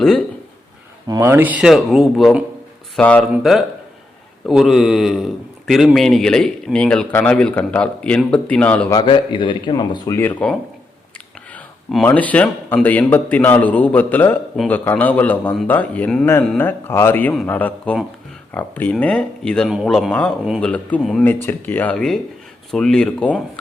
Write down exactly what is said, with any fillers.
மனுஷ ரூபம் சார்ந்த ஒரு திருமேனிகளை நீங்கள் கனவில் கண்டால் எண்பத்தி நாலு வகை இது வரைக்கும் நம்ம சொல்லியிருக்கோம். மனுஷன் அந்த எண்பத்தி நாலு ரூபத்தில் உங்கள் கனவில் வந்தால் என்னென்ன காரியம் நடக்கும் அப்படின்னு இதன் மூலமாக உங்களுக்கு முன்னெச்சரிக்கையாகவே சொல்லியிருக்கோம்.